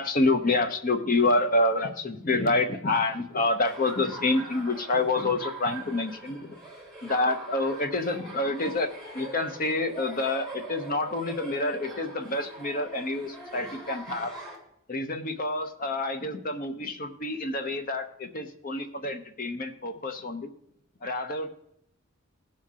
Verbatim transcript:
Absolutely, absolutely. You are uh, absolutely right. And uh, that was the same thing which I was also trying to mention that uh, it is a, uh, it is a, you can say uh, the, it is not only the mirror, it is the best mirror any society can have. Reason because uh, I guess the movie should be in the way that it is only for the entertainment purpose only rather